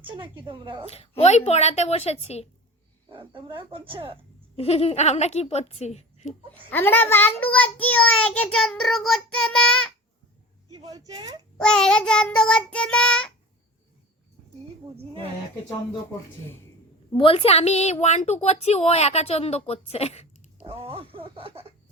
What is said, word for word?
নাকি তোমরা? ওই পড়াতে বসেছি। তোমরাও করছো? আমরা কি পড়ছি? আমরা বান্ডু করছি। ও একে চন্দ্র করছে না। কি বলছে? ও একে চন্দ্র করছে না। কি বুঝি না। একে চন্দ্র করছে বলছে। আমি ওয়ান টু করছি, ও একা চন্দ্র করছে। ও